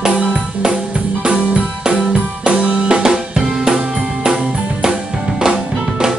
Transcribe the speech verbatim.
(no speech)